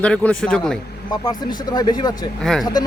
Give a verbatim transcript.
ধরে কোনো সুযোগ নাই পার্সেন্টের সাথে ভাই বেশি পাচ্ছে হ্যাঁ